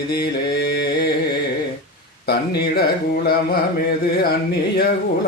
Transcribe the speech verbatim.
இதிலே தன்னிட குலமமெது அந்நிய குல